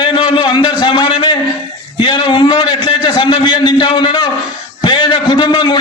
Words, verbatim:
వాళ్ళు అందరు సమానమే. ఇవాళ ఉన్నోడు ఎట్లయితే సన్న బియ్యం తింటా ఉన్నాడో పేద కుటుంబం